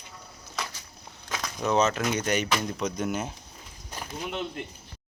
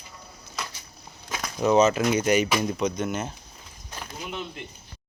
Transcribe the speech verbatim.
Watering అయితే అయిపోయింది పొద్దున్నే.